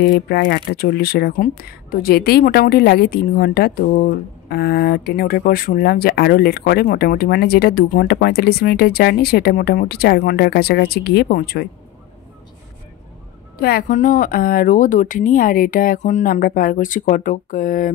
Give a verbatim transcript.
প্রায় আটটা চল্লিশ এরকম। তো যেতেই মোটামুটি লাগে তিন ঘন্টা। তো ট্রেনে ওঠার পর শুনলাম যে আরও লেট করে, মোটামুটি মানে যেটা দু ঘন্টা পঁয়তাল্লিশ মিনিটের জার্নি সেটা মোটামুটি চার ঘন্টার কাছাকাছি গিয়ে পৌঁছোয়। তো এখনও রোদ ওঠেনি, আর এটা এখন আমরা পার করছি কটক